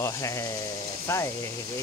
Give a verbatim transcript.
Sai